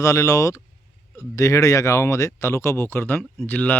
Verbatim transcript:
झालेलो आहोत देहेड या गावामध्ये, तालुका भोकरदन, जिल्हा